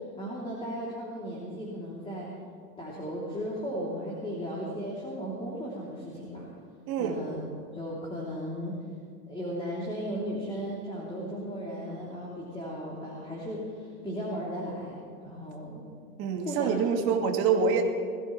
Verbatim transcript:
然后呢，大家差不多年纪，可能在打球之后，我们还可以聊一些生活和工作上的事情吧。嗯，呃、就可能有男生有女生，这样都是中国人，然后比较呃还是比较玩得来，然后嗯，像你这么说，我觉得我也